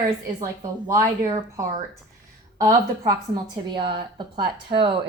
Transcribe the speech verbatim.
is like the wider part of the proximal tibia, the plateau